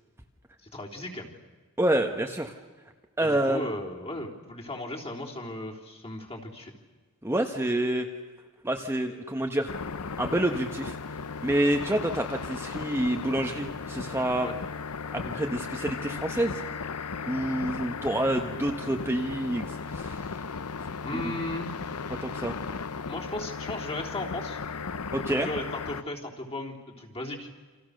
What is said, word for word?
C'est du travail physique quand même. Ouais, bien sûr. Et du coup, Euh, euh, ouais, les faire manger, ça, moi, ça me, ça me ferait un peu kiffer. ouais, c'est, bah, c'est, comment dire, un bel objectif. Mais tu vois, dans ta pâtisserie et boulangerie, ce sera Ouais. à peu près des spécialités françaises ou t'auras d'autres pays, ou Hmm, pas tant que ça. moi, je pense, je pense que je vais rester en France. Ok, Donc, tu vois, les tartes aux fraises, tartes aux pommes, le truc basique.